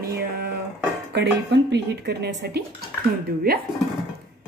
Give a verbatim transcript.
आणि कढई पण प्रीहीट करण्यासाठी ठेवून देऊया।